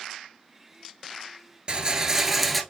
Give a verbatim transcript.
(no speech)